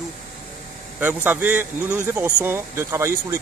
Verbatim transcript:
Euh, vous savez, nous nous efforçons de travailler sur les